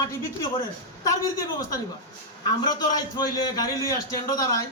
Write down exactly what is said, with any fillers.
মাটি বিক্রি করে তার বিরুদ্ধে ব্যবস্থা নিবা। আমরা তো রাইত হইলে গাড়ি লইয়া স্ট্যান্ডও দাঁড়াই,